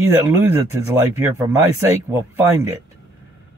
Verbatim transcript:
He that loseth his life here for my sake will find it.